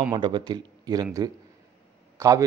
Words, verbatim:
மண்டபத்தில் இருந்து காவேரி